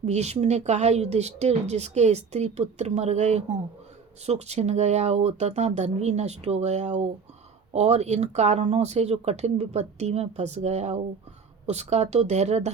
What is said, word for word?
भीष्म ने कहा, युधिष्ठिर, जिसके स्त्री पुत्र मर गए हों, सुख छिन गया हो तथा धन भी नष्ट हो गया हो और इन कारणों से जो कठिन विपत्ति में फंस गया हो, उसका तो धैर्य